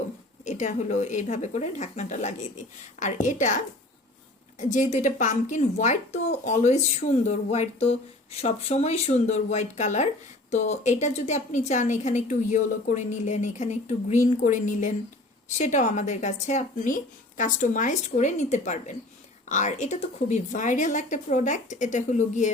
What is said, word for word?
এটা হলো এইভাবে করে ঢাকনাটা লাগিয়ে দিই। আর এটা যেহেতু এটা পামকিন, হোয়াইট তো অলওয়েজ সুন্দর, হোয়াইট তো সবসময় সুন্দর, হোয়াইট কালার। তো এটা যদি আপনি চান এখানে একটু ইয়েলো করে নিলেন, এখানে একটু গ্রিন করে নিলেন, সেটাও আমাদের কাছে আপনি কাস্টমাইজড করে নিতে পারবেন। আর এটা তো খুবই ভাইরাল একটা প্রোডাক্ট, এটা হলো গিয়ে